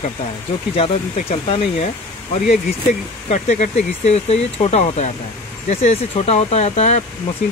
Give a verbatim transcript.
करता है, जो कि ज़्यादा दिन तक चलता नहीं है और ये घिसते कटते कटते घिसते घिसते ये छोटा होता जाता है। जैसे जैसे छोटा होता जाता है मशीन